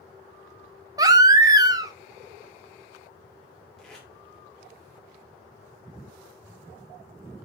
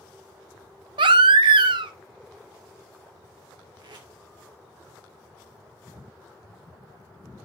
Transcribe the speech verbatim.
(no speech)